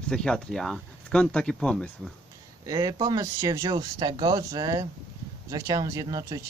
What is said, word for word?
Psychiatria. Skąd taki pomysł? Pomysł się wziął z tego, że, że chciałem zjednoczyć